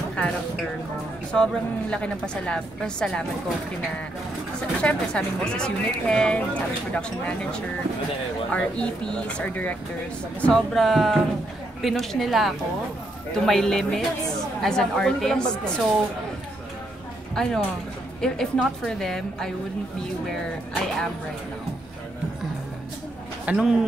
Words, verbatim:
character ko. Sobrang laki ng pasalamat, pasalamat ko kina, syempre sa aming boses unit head, sa aming production manager, our E Ps, our directors. Sobrang pinush nila ako to my limits as an artist. So, ano, if, if not for them, I wouldn't be where I am right now. Anong